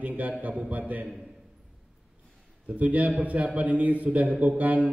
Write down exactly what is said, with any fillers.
tingkat kabupaten. Tentunya persiapan ini sudah dilakukan